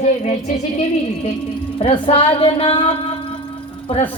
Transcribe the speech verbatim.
વેચે છે કેવી રીતે? પ્રસાદના